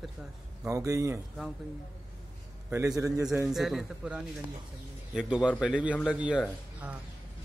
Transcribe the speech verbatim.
गांव के ही हैं? गांव के ही हैं। पहले से रंजिश है इनसे? पहले तो पुरानी रंजिश है। एक दो बार पहले भी हमला किया है? हाँ।